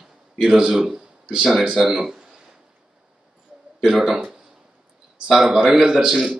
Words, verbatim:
ఈరోజు కృష్ణారెడ్డి సార్ను పిలవటం, సార్ వరంగల్ దర్శన్